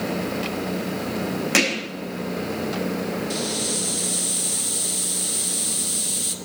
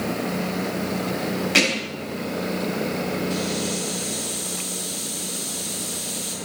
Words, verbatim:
(no speech)